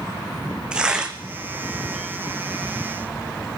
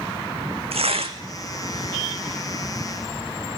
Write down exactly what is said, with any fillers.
(no speech)